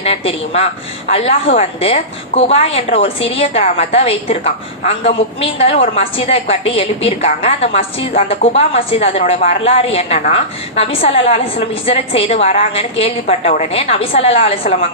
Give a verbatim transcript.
என்ன தெரியுமா? அல்லாஹ் வந்து குபா என்ற ஒரு சிறிய கிராமத்தை வைத்திருக்கான். அங்க முக்மீன்கள் ஒரு மஸ்ஜிதை கட்டி எழுப்பியிருக்காங்க. அந்த மஸ்ஜித், அந்த குபா மஸ்ஜித், அதனோட வரலாறு என்னன்னா, நபி ஸல்லல்லாஹு அலைஹி வஸல்லம் ஹிஜ்ரத் செய்து வராங்கன்னு கேள்விப்பட்ட உடனே நபி ஸல்லல்லாஹு அலைஹி வஸல்லம்